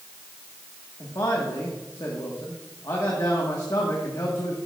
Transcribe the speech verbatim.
And finally, said Wilson, I got down on my stomach and held to his